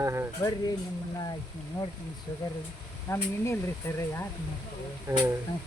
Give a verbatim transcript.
ಬರ್ರಿ ನಿಮ್ಮನ್ನ ನೋಡ್ತೀನಿ ಶುಗರ್ ನಮ್ಗೆ ಇನ್ನಿಲ್ರಿ ಸರ್ ಯಾಕೆ ಮಾಡ್ತೀವಿ ನಮ್ಮ